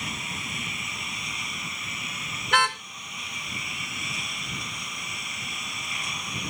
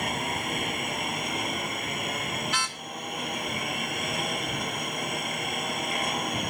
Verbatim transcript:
(no speech)